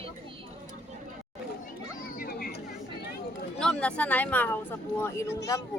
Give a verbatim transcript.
Nôm na sanay mahaw sa bunga ilong dampo.